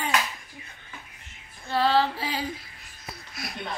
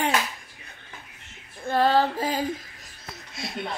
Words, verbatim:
Robin.